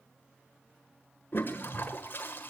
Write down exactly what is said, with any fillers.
(no speech)